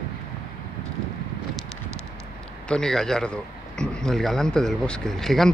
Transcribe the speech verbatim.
Tony Gallardo, el galante del bosque, el gigante.